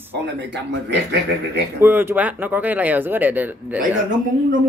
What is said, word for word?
Con này mày cầm mà rẹt rẹt rẹt rẹt. Ui chú bác, nó có cái này ở giữa để để để. Đấy là nó muốn nó muốn